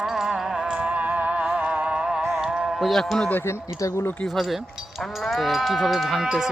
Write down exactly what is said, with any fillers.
ওই এখনো দেখেন ইটাগুলো কিভাবে কিভাবে ভাঙতেছে।